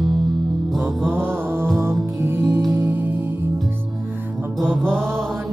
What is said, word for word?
of all kings, above all